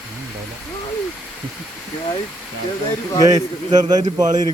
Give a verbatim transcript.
ചെറുതായിട്ട് പാളി